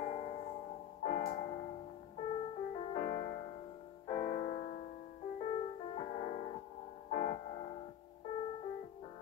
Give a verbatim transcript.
(no speech)